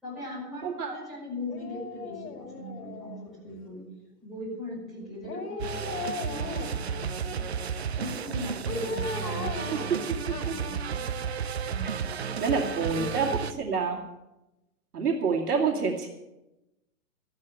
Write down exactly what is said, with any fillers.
তবে আমার ওমা! মনে হয় যে আমি মুভি দেখতে বেশি পছন্দ করি, কমফোর্ট ফিল করি। বই পড়ার থেকে যেটা বললাম যে এরকমই আসলে যে না, না বইটা বুঝলাম। আমি বইটা বুঝেছি।